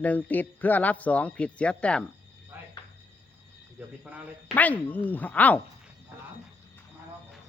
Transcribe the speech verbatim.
หนึ่งติดเพื่อรับสองผิดเสียแต้มเดี๋ยวผิดพนันเลยไม่เอ้า